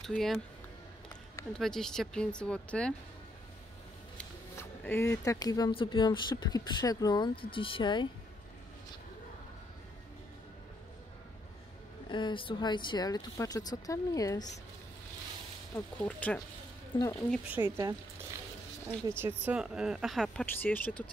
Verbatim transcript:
kosztuje dwadzieścia pięć złotych. Yy, taki Wam zrobiłam szybki przegląd dzisiaj. Yy, słuchajcie, ale tu patrzę, co tam jest. O kurczę, no nie przejdę. Wiecie co? Yy, aha, patrzcie, jeszcze tutaj